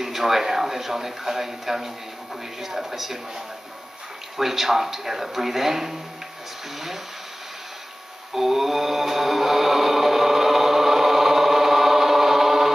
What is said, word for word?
Enjoy now. La journée de travail est terminée. Vous pouvez juste apprécier le moment maintenant. We'll chant together. Breathe in. Respire. Oh.